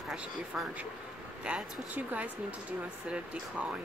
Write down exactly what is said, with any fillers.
That should be furniture. That's what you guys need to do instead of declawing